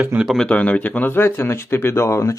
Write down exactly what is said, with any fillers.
Не пам'ятаю навіть, як вона зветься, на чотири педали.